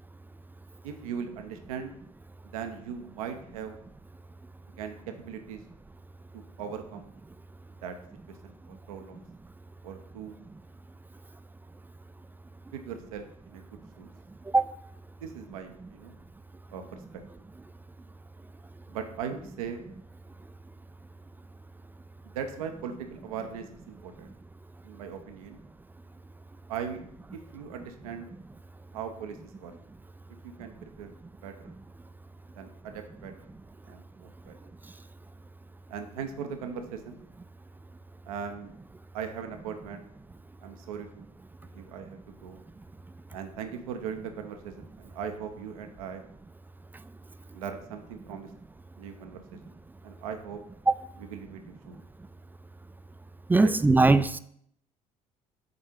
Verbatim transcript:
If you will understand, then you might have gained capabilities to overcome that situation or problems, or to fit yourself in a good shoes. This is my, you know, uh, perspective. But I would say that's why political awareness is important, in my opinion. I, if you understand how policies work, if you can prepare better, then adapt better and work better. And thanks for the conversation. Um, I have an appointment. I'm sorry to if I have to go. And thank you for joining the conversation. And I hope you and I learn something from this new conversation. And I hope we will meet you soon. Yes, nice